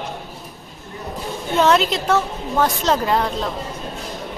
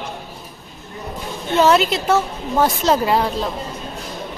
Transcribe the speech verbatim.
यार ये कितना मस्त लग रहा है, मतलब